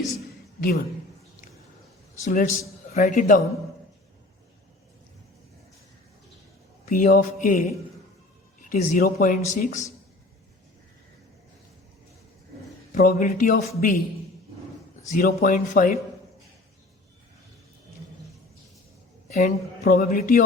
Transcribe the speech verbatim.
is given. So let's write it down. P of A, it is zero point six. Probability of B, zero point five. And probability of